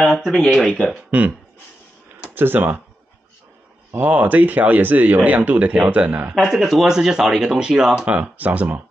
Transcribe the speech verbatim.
啊，这边也有一个，嗯，这是什么？哦，这一条也是有亮度的调整啊。那这个主卧室就少了一个东西咯。嗯，少什么？